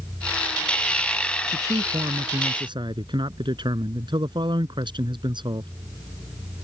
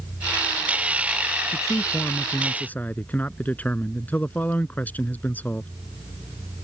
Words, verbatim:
The true form of human society cannot be determined until the following question has been solved.